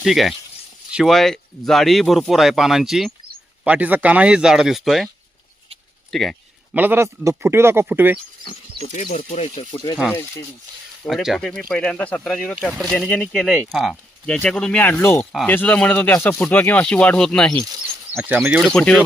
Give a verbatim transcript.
ठीक आहे. शिवाय जाडीही भरपूर आहे पानांची, पाठीचा कानाही जाड दिसतोय. ठीक आहे. मला जरा फुटवे दाखवा. फुटवे फुटवे भरपूर आहेत सर. फुटवे एवढे फुटवे मी पहिल्यांदा सतरा झिरो त्र्याहत्तर ज्याने ज्याने केलंय, ज्याच्याकडून मी आणलो ते सुद्धा म्हणत होते असं फुटवा किंवा अशी वाढ होत नाही. अच्छा, म्हणजे एवढे फुटवे